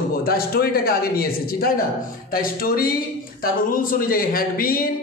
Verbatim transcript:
তাই স্টোরিটাকে আগে নিয়ে এসেছি, তাই না? তাই স্টোরি, তারপর রুলস অনুযায়ী হ্যাড বিন,